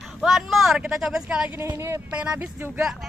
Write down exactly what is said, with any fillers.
One more, kita coba sekali lagi nih. Ini pengen habis juga.